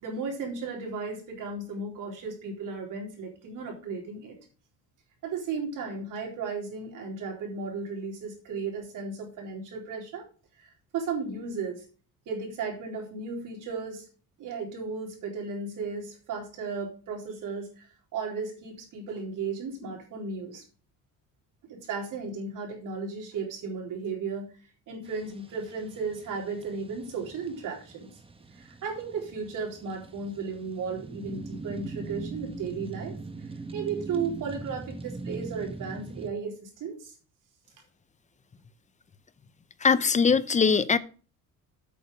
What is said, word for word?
The more essential a device becomes, the more cautious people are when selecting or upgrading it. At the same time, high pricing and rapid model releases create a sense of financial pressure for some users. Yet the excitement of new features, A I tools, better lenses, faster processors always keeps people engaged in smartphone use. It's fascinating how technology shapes human behavior, influencing preferences, habits, and even social interactions. I think the future of smartphones will involve even deeper integration with daily life, maybe through holographic displays or advanced A I assistants. Absolutely.